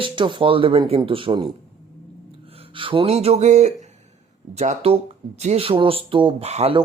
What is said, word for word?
শ্রেষ্ঠ ফল দেবেন কিন্তু শনি। শনি যোগে জাতক যে সমস্ত ভালো